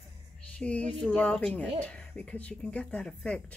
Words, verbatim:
She's loving it because she can get that effect